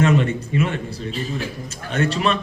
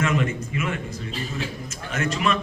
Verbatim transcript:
Real Madrid. You know that, so they do that. அது சும்மா